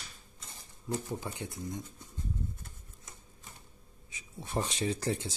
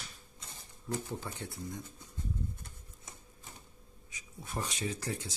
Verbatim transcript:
Lupo paketinden ufak şeritler keselim.